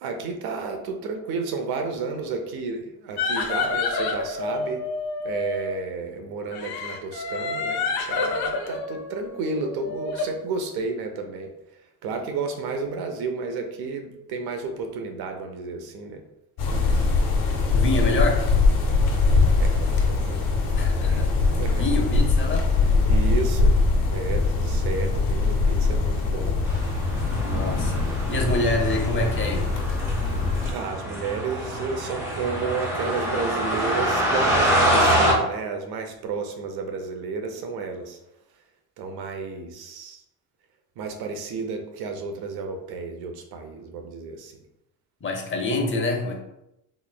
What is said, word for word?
Aqui tá tudo tranquilo, são vários anos aqui, aqui já, né? Você já sabe, é, morando aqui na Toscana, né? Tá, tá tudo tranquilo, tô, sempre gostei, né, também. Claro que gosto mais do Brasil, mas aqui tem mais oportunidade, vamos dizer assim, né? Vinho é melhor? Vinho, pizza, né? Isso, é, certo, vinho, pizza é muito bom. Nossa, e as mulheres aí, como é que é aí? Ah, as mulheres são como aquelas brasileiras, né? As mais próximas da brasileira são elas. Então, mais, mais parecida que as outras europeias de outros países, vamos dizer assim. Mais caliente, né?